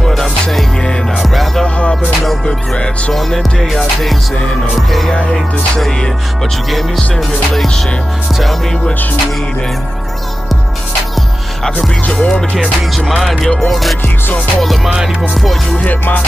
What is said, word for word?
what I'm saying. I'd rather harbor no regrets on the day I days in. Okay, I hate to say it, but you gave me stimulation. Tell me what you needin'. I can read your aura, can't read your mind. Your aura keeps on calling mine. Even before you hit my